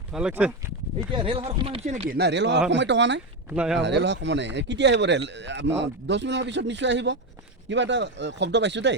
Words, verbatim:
ভাল লাগছে এতিয়া ৰেল অহাৰ সময় হৈছে নেকি না ৰেল অহাৰ সময়টো হোৱা নাই ৰেল অহাৰ সময় নাই কেতিয়া আহিব ৰেল দহ মিনিটৰ পিছত নিশ্চয় আহিব কিবা এটা শব্দ পাইছোঁ দেই